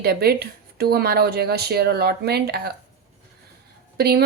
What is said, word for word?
debit, to हमारा हो जाएगा शेयर अलॉटमेंट, प्रीमियम